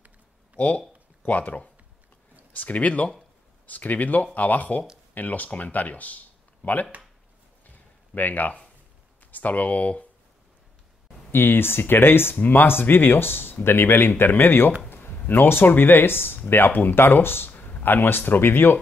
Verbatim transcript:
o cuatro. Escribidlo, escribidlo abajo en los comentarios, ¿vale? Venga, hasta luego. Y si queréis más vídeos de nivel intermedio, no os olvidéis de apuntaros a nuestro vídeo